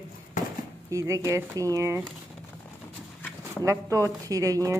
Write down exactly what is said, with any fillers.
चीज़ें कैसी हैं, लग तो अच्छी रही हैं।